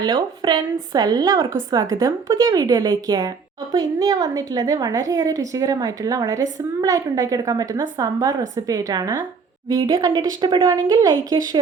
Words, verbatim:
Hello friends, എല്ലാവർക്കും സ്വാഗതം പുതിയ വീഡിയോയിലേക്ക്. അപ്പോൾ ഇന്ന് ഞാൻ വന്നിട്ടുള്ളത് വളരെയേറെ രുചികരമായിട്ടുള്ള വളരെ സിമ്പിളായിട്ട് ഉണ്ടാക്കിയെടുക്കാൻ പറ്റുന്ന സാമ്പാർ റെസിപ്പി ആയിട്ടാണ്. വീഡിയോ കണ്ടിട്ട് ഇഷ്ടപ്പെടുവാണെങ്കിൽ ലൈക്ക് ഷെയർ